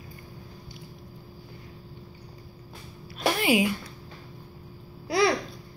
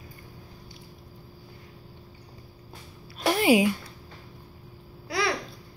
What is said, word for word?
Hi.